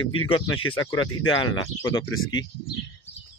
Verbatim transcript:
wilgotność jest akurat idealna pod opryski.